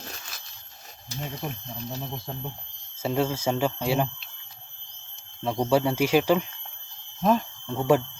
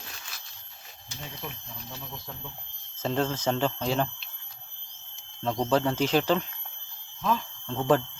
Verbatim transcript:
Ay katol, naramdaman ko sando. Sando, sando, ayun o. Nagubad ng t-shirt tol. Ha? Nagubad.